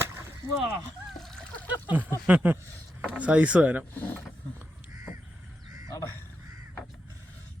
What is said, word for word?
Size വരാം.